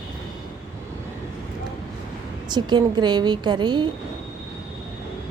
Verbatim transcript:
chicken gravy curry